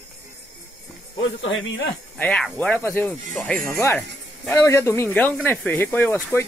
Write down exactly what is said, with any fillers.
Hoje eu tô reminho, né? É agora fazer o torresmo agora. Agora hoje é domingão, né, Fê? Recolheu as coisas